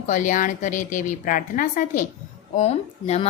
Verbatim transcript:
કલ્યાણ કરે તેવી પ્રાર્થના સાથે ઓમ નમઃ